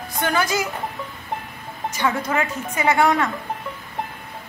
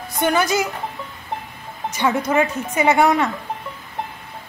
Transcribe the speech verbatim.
सुनो जी, झाड़ू थोड़ा ठीक से लगाओ ना।